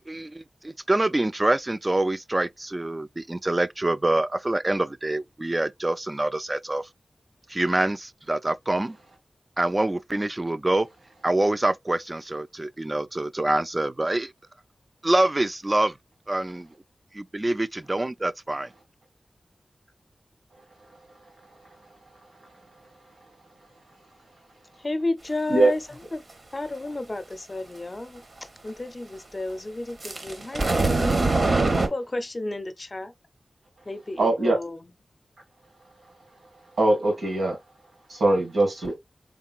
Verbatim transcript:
it, it's going to be interesting to always try to be intellectual, but I feel like end of the day, we are just another set of humans that have come. And when we finish, we will go. And we always have questions to, to you know, to, to answer. But it, love is love. And you believe it, you don't, that's fine. Hey Rejoice, yeah. I had a room about this earlier. And Deji was there, it was a really good room. Hi, I got a question in the chat. Maybe oh, yeah. Will... Oh, okay, yeah. Sorry, just to